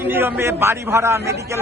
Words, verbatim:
নিয়মে বাড়ি ভাড়া মেডিকেল